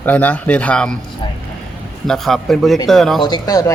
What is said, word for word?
อะไรนะเดย์ไทม์ใช่นะครับเป็นโปรเจคเตอร์เนาะโปรเจคเตอร์ด้วย